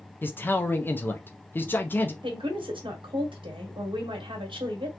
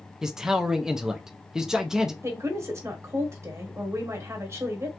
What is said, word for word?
his towering intellect, his gigantic... Thank goodness it's not cold today, or we might have a chilly bit.